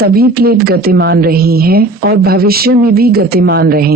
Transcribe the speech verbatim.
सभी प्लेट गतिमान रही हैं और भविष्य में भी गतिमान रहेंगी।